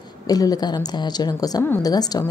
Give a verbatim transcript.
వెల్లుల్లి కారం తయారు చేయడం కోసం ముందుగా స్టవ్